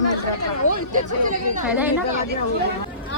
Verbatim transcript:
खायला आहे ना.